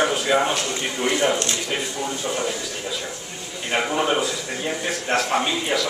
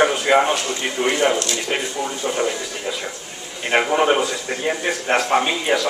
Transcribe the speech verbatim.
A los ciudadanos sustituir a los ministerios públicos a la investigación. En algunos de los expedientes, las familias